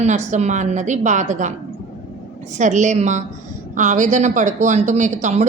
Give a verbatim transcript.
నర్సమ్మ అన్నది బాధగా. సర్లేమ్మా ఆవేదన పడకు అంటూ మీకు తమ్ముడు